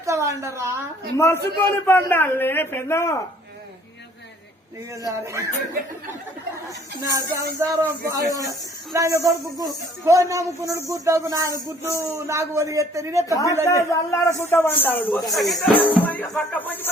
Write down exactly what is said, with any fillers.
మసుకొని పండాలి పెద్ద నా సంసారం నాకు కొడుకు ఫోన్ నమ్ముకున్నాడు గుట్టకు నాకు గుట్టు నాకు వదిలి ఎత్తే నేనే అల్లాడ గుట్ట పంటాడు.